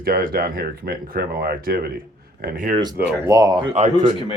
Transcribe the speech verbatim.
guys down here committing criminal activity. And here's the okay. law. Who, I couldn't.